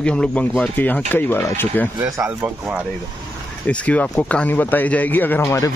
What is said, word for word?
हम लोग बंक मार के यहाँ कई बार आ चुके हैं, साल बंक मारे इधर। इसकी आपको कहानी बताई जाएगी अगर हमारे